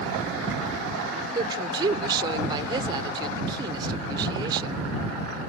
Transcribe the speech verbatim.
Your true Jew was showing by his attitude the keenest appreciation.